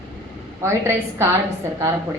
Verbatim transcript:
White rice కారం ఇస్తారు, కారపొడి.